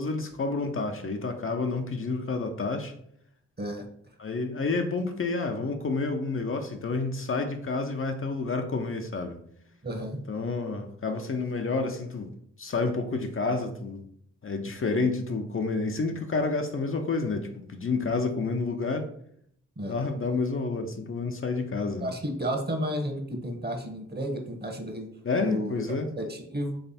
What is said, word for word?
eles cobram taxa, aí tu acaba não pedindo por causa da taxa. É, Aí, aí é bom porque, ah, vamos comer algum negócio, então a gente sai de casa e vai até o lugar comer, sabe? aham. Então acaba sendo melhor, assim, tu sai um pouco de casa, tu, é diferente tu comer, e sendo que o cara gasta a mesma coisa, né? Tipo, pedir em casa, comer no lugar, dá, É. dá o mesmo valor, se pelo menos sai de casa, né? Acho que gasta mais, né? Porque tem taxa de entrega, tem taxa do, É, do, pois do é. aplicativo.